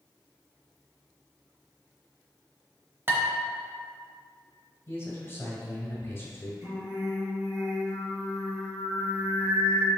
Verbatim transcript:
He is at recycling in a pastry.